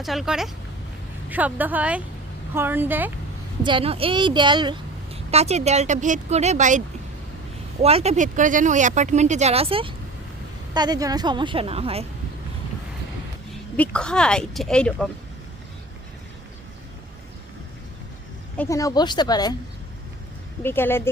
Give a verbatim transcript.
চল করে শব্দ হয়, হর্ন দেয়, যেন এই দেয়াল কাচের দেয়ালটা ভেদ করে বা ওয়ালটা ভেদ করে যেন ওই অ্যাপার্টমেন্টে যারা আছে তাদের জন্য সমস্যা না হয়। বি কোয়াইট এইরকম। এখানেও বসতে পারে বিকেলের দিকে।